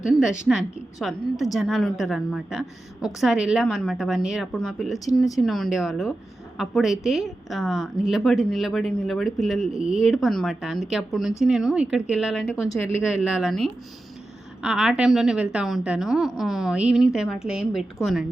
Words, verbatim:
దర్శనానికి. సో అంత జనాలు ఉంటారు అనమాట. ఒకసారి వెళ్ళామన్నమాట వన్ ఇయర్, అప్పుడు మా పిల్లలు చిన్న చిన్న ఉండేవాళ్ళు. అప్పుడైతే నిలబడి నిలబడి నిలబడి పిల్లలు ఏడుపు అనమాట. అందుకే అప్పటి నుంచి నేను ఇక్కడికి వెళ్ళాలంటే కొంచెం ఎర్లీగా వెళ్ళాలని ఆ టైంలోనే వెళ్తూ ఉంటాను. ఈవినింగ్ టైం అట్లా ఏం పెట్టుకోనండి.